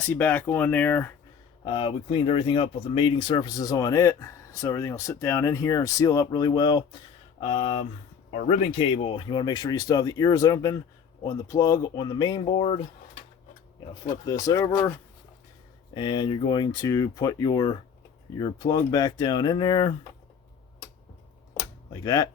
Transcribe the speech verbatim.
back on there. Uh, we cleaned everything up with the mating surfaces on it, so everything will sit down in here and seal up really well. Um, our ribbon cable, you want to make sure you still have the ears open on the plug on the main board. You know, flip this over, and you're going to put your your plug back down in there like that.